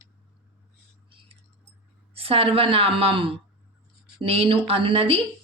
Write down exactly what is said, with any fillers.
సర్వనామం నేను అనునది